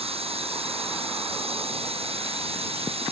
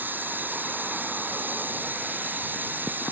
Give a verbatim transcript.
(no speech)